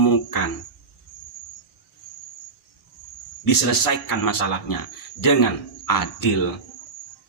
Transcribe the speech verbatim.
omongkan, diselesaikan masalahnya dengan adil.